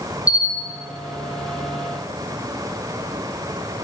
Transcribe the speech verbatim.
(no speech)